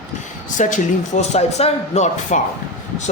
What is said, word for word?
Such lymphocytes are not found.